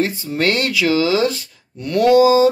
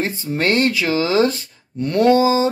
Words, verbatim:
which measures more